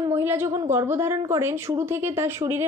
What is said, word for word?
মহিলা যখন গর্ভধারণ করেন শুরু থেকে তার শরীরে